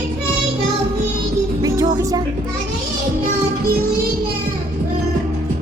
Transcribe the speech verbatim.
May joke siya.